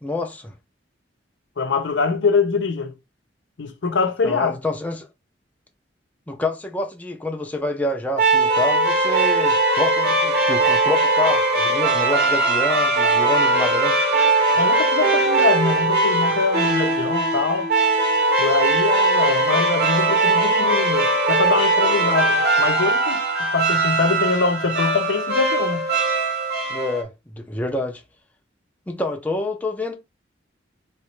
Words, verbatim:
Nossa. Foi a madrugada inteira dirigindo. Isso por causa do Ah, feriado. então, cê- no caso, você gosta de, quando você vai viajar assim no carro, você gosta de curtir com o próprio carro, beleza? Negócio de avião, de, de ônibus, nada não. Eu nunca tive a oportunidade, né? Nunca fui, nunca andei de avião e tal. E aí, a maioria das vezes eu prefiro dirigir mesmo. Até pra dar uma economizada. Mas hoje, pra ser sincero, dependendo de onde você for, compensa de avião, né? É, de- verdade. Então, eu tô, tô vendo